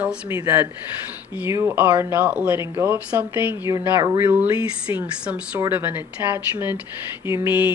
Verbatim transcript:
tells me that you are not letting go of something, you're not releasing some sort of an attachment. You may